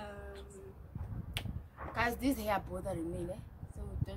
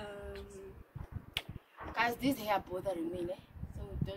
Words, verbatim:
Um, guys, this hair bothering me, eh? So don't